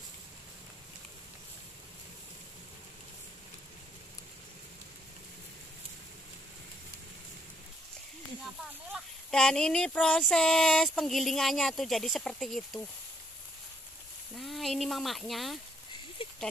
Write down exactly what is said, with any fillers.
Dan ini proses penggilingannya tuh jadi seperti itu. Nah, ini mamanya.